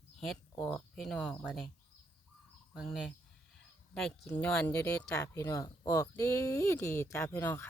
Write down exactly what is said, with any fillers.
เฮ็ดออกพี่น้องมาเนี่ยบางเนี่ยได้กินย้อนอยู่ได้จ้าพี่น้องออกดีดีจ้าพี่น้องค่ะ